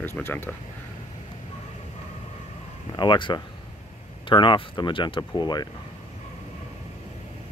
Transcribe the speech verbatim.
There's magenta. Alexa, turn off the magenta pool light.